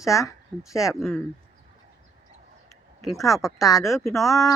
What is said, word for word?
ซะแซ่บอืมกินข้าวกับตาเด้อพี่น้อง